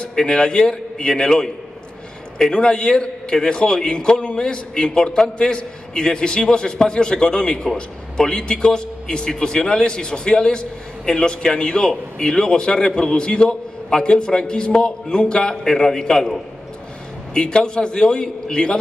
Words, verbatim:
en el ayer y en el hoy. En un ayer que dejó incólumes, importantes y decisivos espacios económicos, políticos, institucionales y sociales en los que anidó y luego se ha reproducido aquel franquismo nunca erradicado. Y causas de hoy ligadas